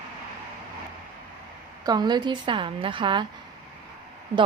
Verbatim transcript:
กล่องเลือกที่สามนะคะ